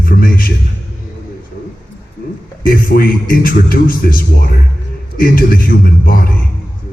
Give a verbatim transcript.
information. If we introduce this water into the human body,